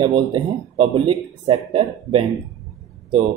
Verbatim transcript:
क्या बोलते हैं, पब्लिक सेक्टर बैंक। तो